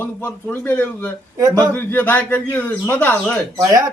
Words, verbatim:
ઉપર થોડું બેલેલું છે મજૂરી જે થાય કરીએ મજા આવે.